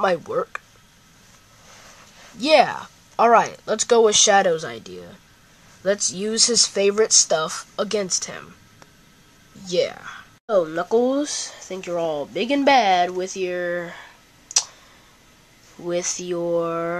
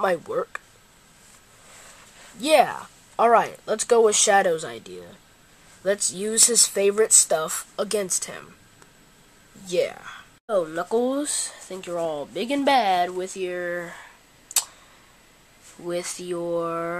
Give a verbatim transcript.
my work. Yeah, alright, let's go with Shadow's idea. Let's use his favorite stuff against him. Yeah. Oh, Knuckles, think you're all big and bad with your... with your...